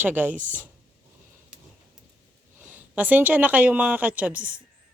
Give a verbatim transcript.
siya guys. Pasensya na kayo mga kachubs.